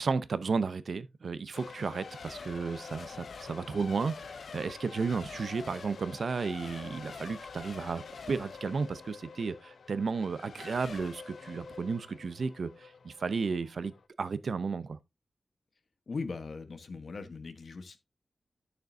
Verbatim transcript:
sens que tu as besoin d'arrêter, heu, il faut que tu arrêtes parce que ça ça ça va trop loin. Heu, est-ce qu'il y a déjà eu un sujet, par exemple, comme ça et il a fallu que tu arrives à couper radicalement parce que c'était, tellement, heu, agréable, ce que tu apprenais ou ce que tu faisais qu'il fallait il fallait arrêter un moment, quoi? Oui, bah, dans ces moments-là, je me néglige aussi.